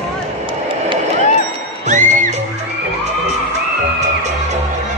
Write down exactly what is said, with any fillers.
(no speech)